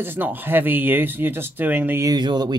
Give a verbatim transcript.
It's not heavy use, you're just doing the usual that we